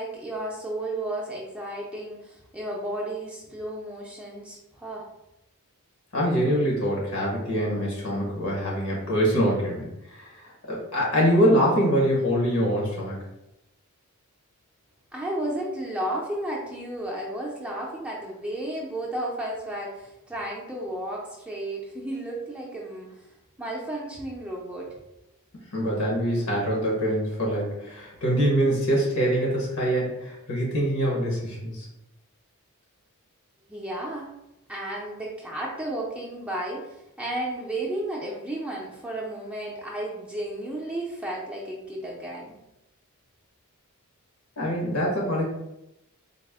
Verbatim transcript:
Like your soul was exciting, your body's slow motions. Huh. I genuinely thought gravity and my stomach were having a personal argument. Uh, and you were laughing while you're holding your own stomach. I wasn't laughing at you. I was laughing at the way both of us were trying to walk straight. We looked like a m- malfunctioning robot. But then we sat on the bench for like twenty minutes just staring at the sky and rethinking our decisions. Yeah, and the cat walking by and waving at everyone for a moment, I genuinely felt like a kid again. I mean, that's a funny